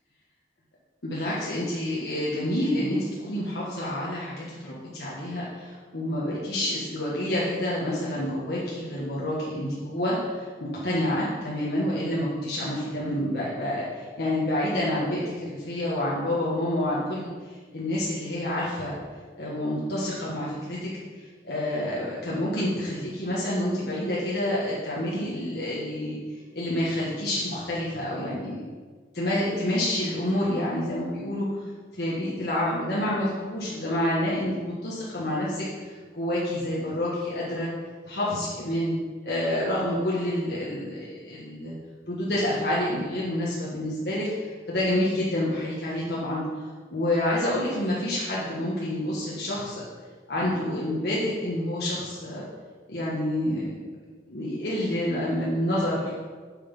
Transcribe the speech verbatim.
بالعكس أنتِ آآ جميل إن أنتِ تكوني محافظة على حاجات اتربيتِ عليها، وما بقيتيش ازدواجية كده مثلًا جواكِ غير برّاكِ، أنتِ جوّه مقتنعة تمامًا، وإلا ما كنتيش عملتِ ده من ب ب يعني بعيدًا عن بيئتِك الريفية وعن بابا وماما وعن كل الناس اللي هي عارفة آآ ومتّسقة مع فكرتِك، آآ كان ممكن تخلّيكِ مثلًا وأنتِ بعيدة كده تعملي ال اللي اللي ما يخلّيكيش مختلفة أو يعني تما تمشّي الأمور يعني زي ما بيقولوا في بيئة العمل، وده ما عملتيهوش، وده معناه إنِّك متّسقة مع نَفْسِك جواكِ زي برّاكِ، قادرة تحافظي كمان آآ رغم كل ال ال ال ردود الأفعال الغير مناسبة بالنسبة لِك، فده جميل جدًا وباحييكِ عليه طبعًا. وعايزة أقول لِك ما فيش حد ممكن يبُص لشخص عنده المبادئ إن هو شخص يعني يقِل ن من النظر